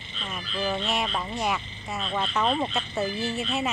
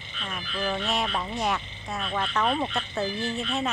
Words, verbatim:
à, vừa nghe bản nhạc à, hòa tấu một cách tự nhiên như thế này.